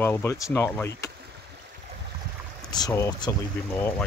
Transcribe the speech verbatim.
well, but it's not like totally remote like